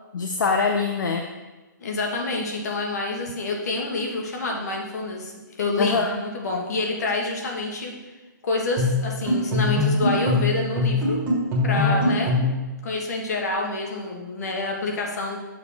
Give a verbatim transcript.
de estar ali, né? Exatamente. Então é mais assim, eu tenho um livro chamado Mindfulness, eu li, uhum. muito bom, e ele traz justamente coisas, assim, ensinamentos do Ayurveda no livro, para, né, conhecimento geral mesmo, né, aplicação